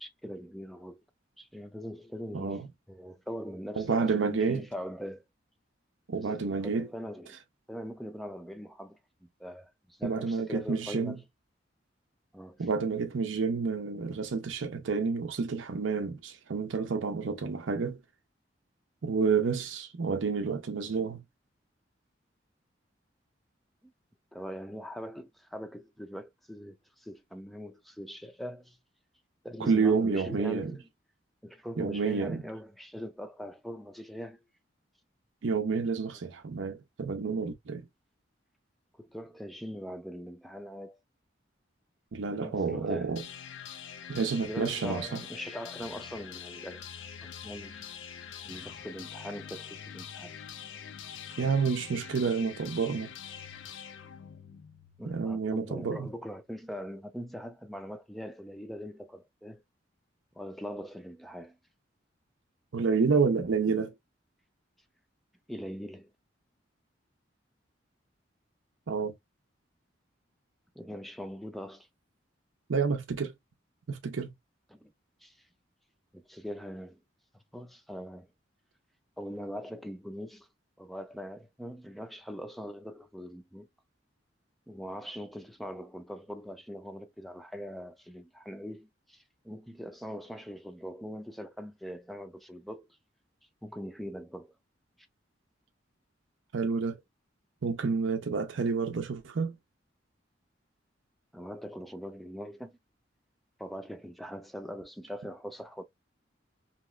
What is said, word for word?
مشكلة كبيرة برضه. مشكلة لازم لازم اه نطور من نفسي وبعد ما عشان جيت نطلع قدام. وبعد ما الراجل جيت فعلا فعلا ممكن يكون على أربعين محاضرة. أنت بسبب وبعد ما نفسك كده جيت من لازم الجيم تغير. اه وبعد ما جيت من الجيم آه، غسلت الشقة تاني، وصلت الحمام بس الحمام تلات أربع مرات ولا حاجة، وبس وبعدين الوقت مزنوق. طبعا يعني هي حبكت حبكت دلوقتي تغسل الحمام وتغسل الشقة. لا بس كل النهارده يوم الجيم يعني يوميا الفورمة مش باين عليك يوميا أوي، مش لازم تقطع الفورمة كده يعني. يوميا لازم أغسل الحمام. أنت مجنون ولا إيه؟ كنت رحت الجيم بعد الامتحان عادي. لا لا هو أنت هو لازم دلوقتي أتمشى صعب صح. مش هتعرف تنام أصلا من الأكل تنام من ضغط الامتحان وتركيز الامتحان. يا عم مش مشكلة، ياما طبقنا يعني ياما بكرة طبقنا. بكرة هتنسى هتنسى حتى المعلومات اللي هي القليلة اللي أنت قرأتها وهتتلخبط في الامتحان. قليلة ولا قليلة؟ قليلة اه هي مش موجودة أصلا. لا يا عم افتكر افتكر بتسجلها يعني. خلاص أنا أول ما أبعت لك البنوك وأبعت لك يعني ما عندكش حل أصلا غير إنك تحفظ البنوك. وما أعرفش ممكن تسمع الريكوردات برضه عشان لو هو مركز على حاجة في الامتحان أوي ممكن ت- أصلا ما بسمعش الريكوردات. ممكن تسأل حد سامع الريكوردات ممكن يفيدك برضه. حلو ده، ممكن تبعتها لي برضه أشوفها. أنا بعت لك الريكوردات بالمناسبة وأبعت لك امتحانات سابقة بس مش عارف هو صح ولا